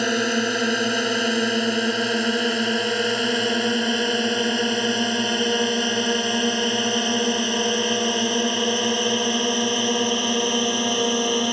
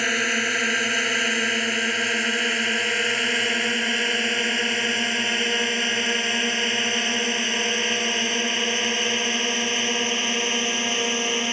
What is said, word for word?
(no speech)